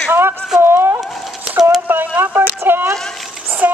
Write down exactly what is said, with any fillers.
Top score, scored by number ten.